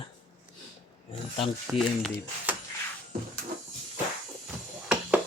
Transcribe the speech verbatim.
Tank T M D.